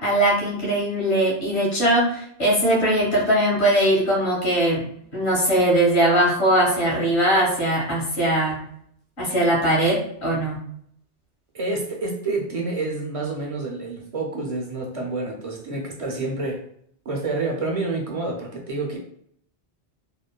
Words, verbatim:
¡Hala, qué increíble! Y de hecho, ese proyector también puede ir como que, no sé, desde abajo hacia arriba, hacia, hacia, hacia la pared, ¿o no? Este, este tiene, es más o menos el, el focus es no tan bueno, entonces tiene que estar siempre cuesta de arriba, pero a mí no me incomoda porque te digo que